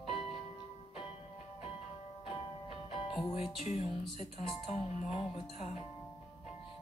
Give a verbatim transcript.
Où es-tu en cet instant, moi en retard?